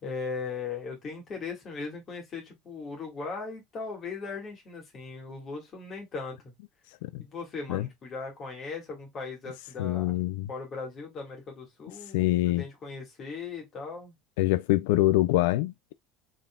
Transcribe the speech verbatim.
É, eu tenho interesse mesmo em conhecer, tipo, o Uruguai e talvez a Argentina, assim. O Lúcio nem tanto. E você, mano, né? tipo, já conhece algum país assim da Sim, fora do Brasil, da América do Sul? sim. Pretende conhecer e tal? Eu já fui para o Uruguai